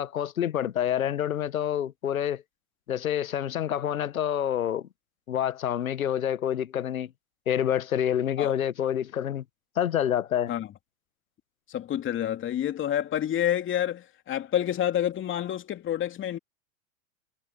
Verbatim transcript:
Costly पड़ता है यार एंड्रॉइड में तो पूरे। जैसे सैमसंग का फोन है तो बात शाओमी की हो जाए कोई दिक्कत नहीं, एयरबड्स रियलमी के हाँ हो जाए कोई दिक्कत नहीं, सब चल जाता है। हाँ, सब कुछ चल जाता है, ये तो है। पर ये है कि यार एप्पल के साथ अगर तुम मान लो उसके प्रोडक्ट्स में